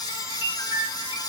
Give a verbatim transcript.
(no speech)